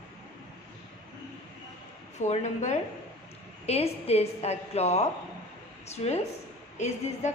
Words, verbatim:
Four number, is this a clock? Students, is this the